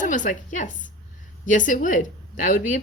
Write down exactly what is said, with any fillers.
Someone's like, yes. Yes, it would. That would be a